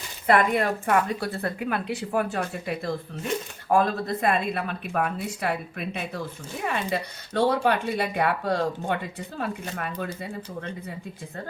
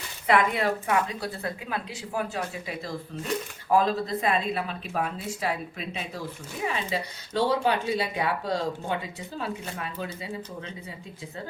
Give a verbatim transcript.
Sari fabric వచ్చేసరికి మనకి chiffon georgette అయితే వస్తుంది. ఆల్ ఓవర్ ద శారీ ఇలా మనకి బార్నీ స్టైల్ ప్రింట్ అయితే వస్తుంది. అండ్ లోవర్ పార్ట్లో ఇలా గ్యాప్ బార్డర్ ఇచ్చేస్తూ మనకి ఇలా మ్యాంగో డిజైన్ ఫ్లోరల్ డిజైన్ ఇచ్చేస్తారు.